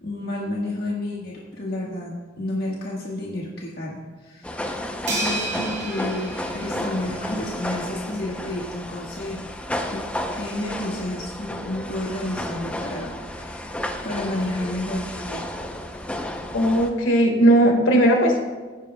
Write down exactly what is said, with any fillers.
mal manejo de mi dinero, pero la verdad no me alcanza el dinero que gano. Entonces, como tú eres tan buena con esto, me dices quisiera pedirte un consejo. ¿Qué me aconsejas tú? ¿Cómo puedo organizarme para, para manejar mejor? Ok, no, primero pues